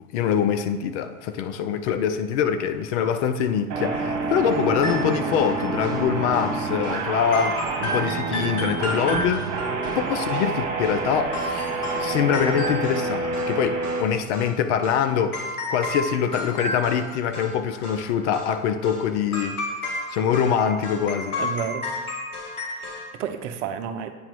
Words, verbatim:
Io non l'avevo mai sentita, infatti non so come tu l'abbia sentita perché mi sembra abbastanza in nicchia. Però dopo guardando un po' di foto, tra Google Maps, tra un po' di siti internet e blog, poi posso dirti che in realtà sembra veramente interessante. Che poi, onestamente parlando, qualsiasi lo- località marittima che è un po' più sconosciuta ha quel tocco di, diciamo, romantico quasi. È vero. E poi che fai, no? Ma è